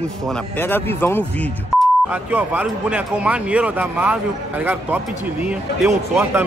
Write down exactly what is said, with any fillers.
Funciona, pega a visão no vídeo. Aqui, ó, vários bonecão maneiro da Marvel, tá ligado? Top de linha. Tem um Thor também.